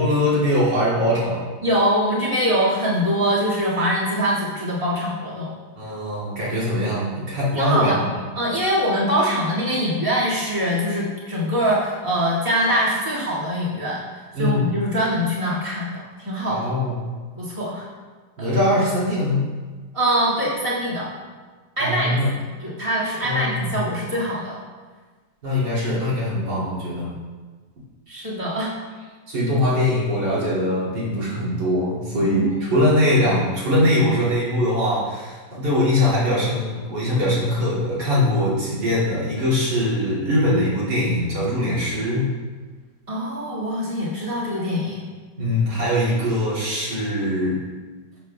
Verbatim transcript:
多伦多这边有华人包场。有，我们这边有很多就是华人自发组织的包场活动。嗯，感觉怎么样？你看挺好的。观后感。嗯，因为我们包场的那个影院是就是整个呃加拿大是最好的影院，所以我们就是嗯，专门去那儿看的，挺好的，哦，不错。哪吒二是三 D 的吗？嗯，对，三 D 的，IMAX 哦，就它是 IMAX 效果是最好的。那应该是，那应该很棒，我觉得。是的。所以动画电影我了解的并不是很多，所以除了那两，除了那我说那一部的话，对我印象还比较深，我印象比较深刻的，看过几遍的，一个是日本的一部电影叫《入殓师》，哦，我好像也知道这个电影。嗯，还有一个是